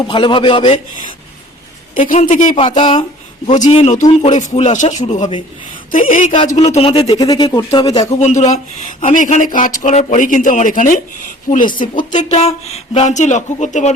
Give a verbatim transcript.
ভালোভাবে হবে। এখান থেকেই পাতা গজিয়ে নতুন করে ফুল আসা শুরু হবে। তো এই কাজগুলো তোমাদের দেখে দেখে করতে হবে। দেখো বন্ধুরা, আমি এখানে কাজ করার পরেই কিন্তু আমার এখানে ফুল এসছে। প্রত্যেকটা ব্রাঞ্চে লক্ষ্য করতে পারবে